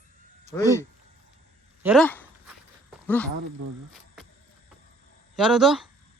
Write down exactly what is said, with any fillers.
ಯಾರ ಬ್ರೋ ಯಾರದು